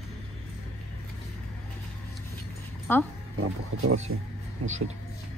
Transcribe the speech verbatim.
А? Она бы хотела себе ушить.